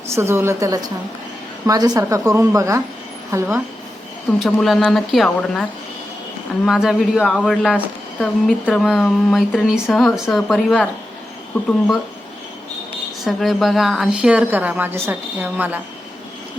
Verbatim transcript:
सजवलं त्याला छान. माझ्यासारखा करून बघा हलवा, तुमच्या मुलांना नक्की आवडणार. आणि माझा व्हिडिओ आवडला तर मित्र मैत्रिणीसह सहपरिवार कुटुंब सगळे बघा आणि शेअर करा माझ्यासाठी मला.